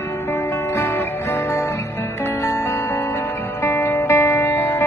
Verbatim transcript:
(no speech)